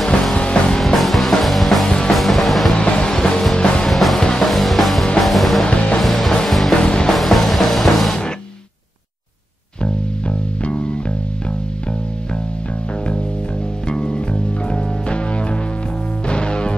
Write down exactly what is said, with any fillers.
(no speech)